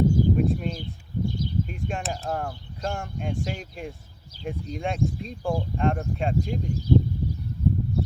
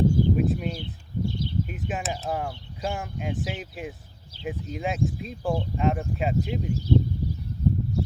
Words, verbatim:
which means he's going to um, come and save his, his elect people out of captivity.